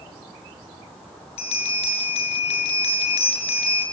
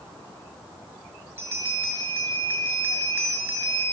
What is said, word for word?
(no speech)